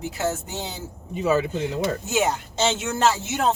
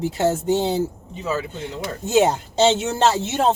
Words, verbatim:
because then you've already put in the work. Yeah, and you're not, you don't